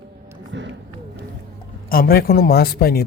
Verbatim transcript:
আমরা এখনো মাছ পাইনি,